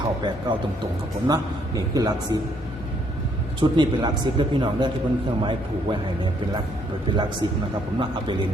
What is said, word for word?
เข้าแปดเก้าตรงๆครับผมเนาะนี่คือหลักสิบชุดนี้เป็นหลักสิบแล้วพี่น้องเด้อที่เป็นเครื่องหมายผูกไว้ให้เนี่ยเป็นหลักเป็นหลักสิบนะครับผมเนาะเอาไปเรียน